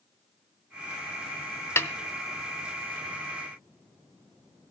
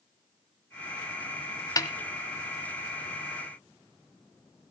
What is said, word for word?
(no speech)